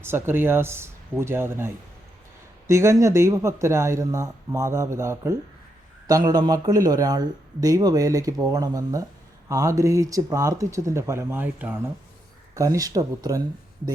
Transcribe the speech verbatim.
സക്കറിയാസ് പൂജാതനായി. തികഞ്ഞ ദൈവഭക്തരായിരുന്ന മാതാപിതാക്കൾ തങ്ങളുടെ മക്കളിൽ ഒരാൾ ദൈവവേലയ്ക്ക് പോകണമെന്ന് ആഗ്രഹിച്ച് പ്രാർത്ഥിച്ചതിൻ്റെ ഫലമായിട്ടാണ് കനിഷ്ഠപുത്രൻ